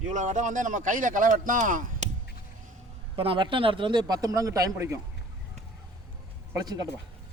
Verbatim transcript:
இவ்வளோ இடம் வந்து நம்ம கையில் களை வெட்டினா இப்போ நான் வெட்டின இடத்துல வந்து பத்து மடங்கு டைம் பிடிக்கும். பழிச்சு காட்டுவா.